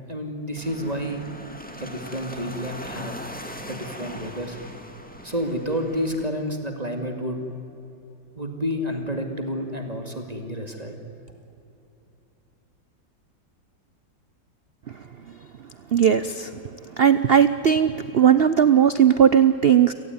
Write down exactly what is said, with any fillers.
I mean, this is why the different region have the different weathers. So without these currents, the climate would would be unpredictable and also dangerous, right? Yes. And I think one of the most important things